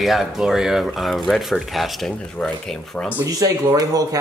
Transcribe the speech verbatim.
Yeah, Gloria uh, Redford Casting is where I came from. Would you say Glory Hole Casting?